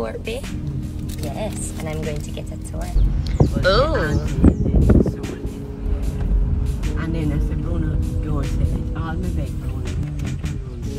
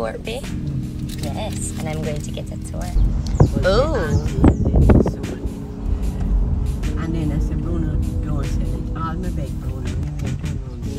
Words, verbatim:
Sorbet? Yes, and I'm going to get a tour. Oh! And then I said, Bruno, door said, all my bed, Bruno.